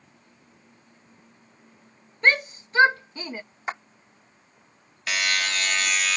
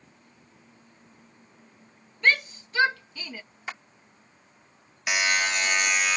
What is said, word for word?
Mister Penis.